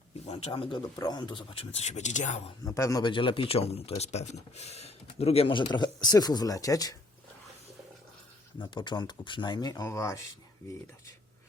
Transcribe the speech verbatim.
I włączamy go do prądu, zobaczymy, co się będzie działo. Na pewno będzie lepiej ciągnął, to jest pewne. Drugie, może trochę syfu wlecieć. Na początku przynajmniej. O właśnie, widać.